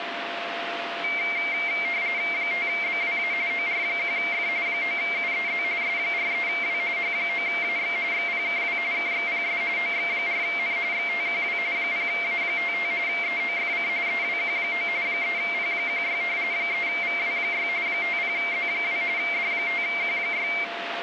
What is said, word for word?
(no speech)